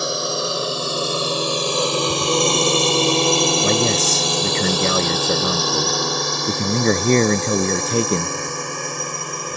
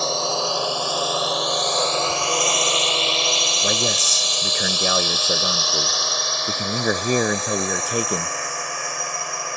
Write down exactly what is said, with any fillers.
"Why, yes," returned Galliard sardonically. "We can linger here until we are taken."